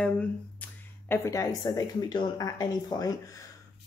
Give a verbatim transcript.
um, every day, so they can be done at any point.